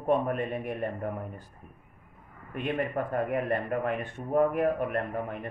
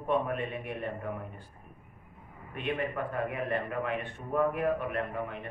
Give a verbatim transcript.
common ले लेंगे lambda minus three, तो ये मेरे पास आ गया लैम्डा माइनस टू आ गया और लैम्डा माइनस